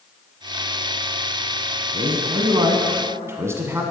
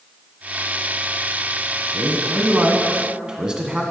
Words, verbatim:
Twist how you like. Twist it how